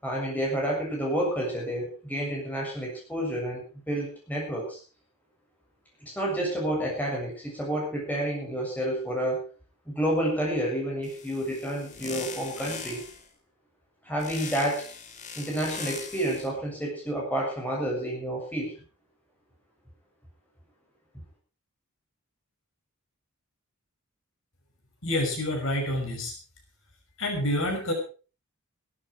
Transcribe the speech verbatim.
Uh, I mean, they have adapted to the work culture, they've gained international exposure and built networks. It's not just about academics, it's about preparing yourself for a global career, even if you return to your home country. Having that international experience often sets you apart from others in your field. Yes, you are right on this. And beyond